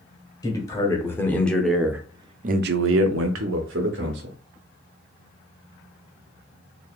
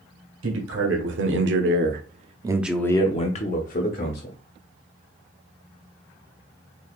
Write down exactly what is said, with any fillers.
He departed with an injured air, and Juliet went to look for the council.